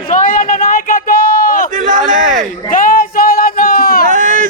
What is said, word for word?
సోయలన్న నాయకత్వం వర్ధిల్లాలి జై సోయలన్న జై